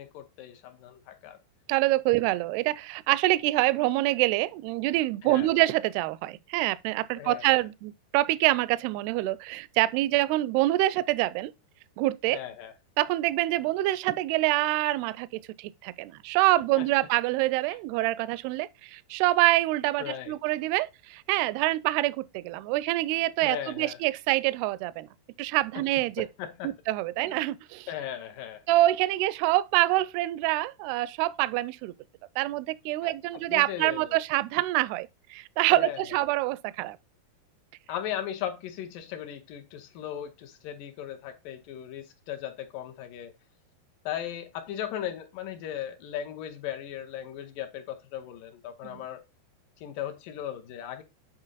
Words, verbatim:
করতে সাবধান থাকার। তাহলে তো খুবই ভালো। এটা আসলে কি হয় ভ্রমণে গেলে উম যদি হ্যাঁ, বন্ধুদের সাথে যাওয়া হয়, হ্যাঁ? আপনার আপনার হ্যাঁ, কথার টপিকে আমার কাছে মনে হলো যে আপনি যখন বন্ধুদের সাথে যাবেন ঘুরতে, হ্যাঁ, হ্যাঁ। তখন দেখবেন যে বন্ধুদের সাথে গেলে আর মাথা কিছু ঠিক থাকে না। সব বন্ধুরা পাগল হয়ে যাবে ঘোরার কথা শুনলে। সবাই উল্টাপাল্টা শুরু রাইট। করে দিবে। হ্যাঁ? ধরেন পাহাড়ে ঘুরতে গেলাম। ওইখানে গিয়ে তো এত হ্যাঁ, হ্যাঁ। বেশি এক্সাইটেড হওয়া যাবে না। একটু সাবধানে যে ঘুরতে হবে, তাই না? হ্যাঁ, হ্যাঁ। তো ওইখানে গিয়ে সব পাগল ফ্রেন্ডরা আ সব পাগলামি শুরু করে দিল। তার মধ্যে কেউ একজন যদি আপনি যে আপনার মতো সাবধান না হয়, তাহলে হ্যাঁ, তো হ্যাঁ। সবার অবস্থা খারাপ। আমি আমি সবকিছুই চেষ্টা করি একটু, একটু স্লো, একটু স্টেডি করে থাকতে, একটু রিস্কটা যাতে কম থাকে। তাই আপনি যখন এই যে মানে যে ল্যাঙ্গুয়েজ ব্যারিয়ার, ল্যাঙ্গুয়েজ গ্যাপ এর কথাটা বললেন, তখন হুম, আমার চিন্তা হচ্ছিল যে আগে